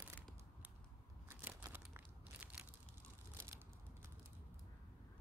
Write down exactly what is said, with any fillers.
(no speech)